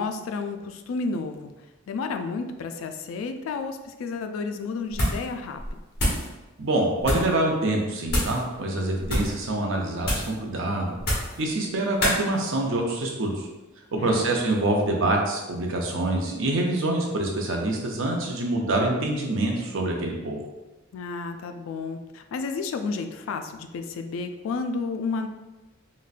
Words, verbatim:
mostra um costume novo. Demora muito para ser aceita ou os pesquisadores mudam de ideia rápido? Bom, pode levar um tempo sim, tá? Pois as evidências são analisadas com cuidado e se espera a confirmação de outros estudos. O processo envolve debates, publicações e revisões por especialistas antes de mudar o entendimento sobre aquele povo. Ah, tá bom. Mas existe algum jeito fácil de perceber quando uma